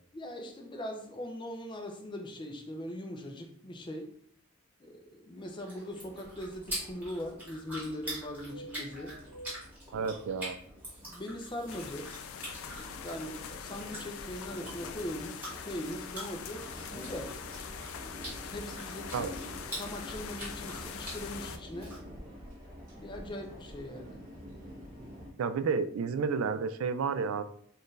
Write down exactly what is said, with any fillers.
Ya işte biraz onunla onun arasında bir şey işte böyle yumuşacık bir şey. Ee, Mesela burada sokak lezzeti kumru var. İzmirlilerin vazgeçilmezi. Evet ya. Beni sarmadı. Yani sandviç ekmeğinin arasına koyuyoruz. Peynir, domates, güzel. Hepsi bizim tamam. Tam açılmadığı için sıkıştırılmış içine. Bir acayip bir şey yani. Ya bir de İzmirlilerde şey var ya,